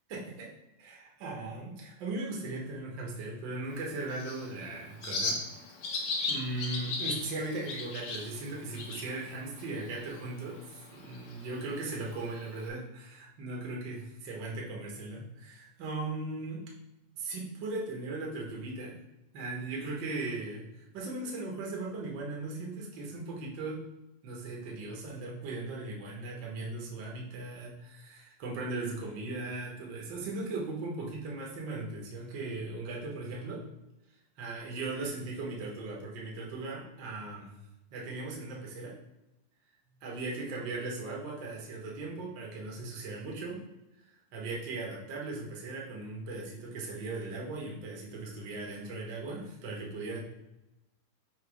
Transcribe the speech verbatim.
Ah, a mí me gustaría tener un hámster, pero nunca se ha dado la cosa. Mm, especialmente digo gatos. Yo siento que si pusiera el hámster y el gato juntos, mm, yo creo que se lo come, la verdad. No creo que se aguante comérselo. Um, si pude tener una tortuguita, ah, yo creo que más o menos a lo mejor se va con la iguana. ¿No sientes que es un poquito, no sé, tedioso andar cuidando a la iguana, cambiando su hábitat, comprándole su comida, todo eso? Siento que ocupa un poquito más de manutención que un gato, por ejemplo. Ah, y yo lo sentí con mi tortuga, porque mi tortuga ah, la teníamos en una pecera. Había que cambiarle su agua cada cierto tiempo para que no se ensuciara mucho. Había que adaptarle su pecera con un pedacito que saliera del agua y un pedacito que estuviera dentro del agua para que pudiera